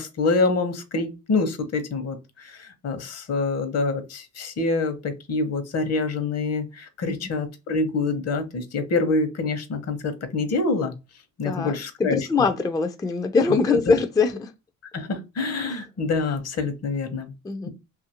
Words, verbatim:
слэмом, скрип ну, с вот этим вот, а, с да, вс все такие вот заряженные, кричат, прыгают, да. То есть я первый, конечно, концерт так не делала, это Так, больше с ты краешку. присматривалась к ним на первом Да. концерте. Да, абсолютно верно. Мгм.